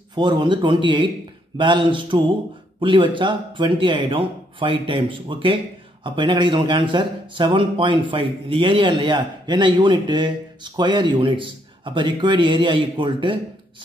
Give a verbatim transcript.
four வந்து twenty-eight, balance two, புள்ளி வச்சா twenty ஆயிடும், five times. ஓகே, அப்போ என்ன கிடைக்குது நமக்கு ஆன்சர் seven point five. இது ஏரியா இல்லையா, என்ன யூனிட், ஸ்கொயர் யூனிட்ஸ். அப்போ ரிக்வயர்டு ஏரியா ஈக்குவல் டு